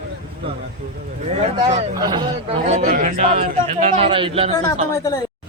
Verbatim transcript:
ఇట్లా